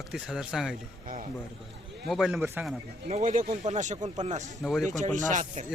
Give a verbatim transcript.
तीस हजार सांगायले. बरं बरं. मोबाईल नंबर सांगा ना आपला. नव्वद एकोणपन्नास एकोणपन्नास नव्वद एकोणपन्नास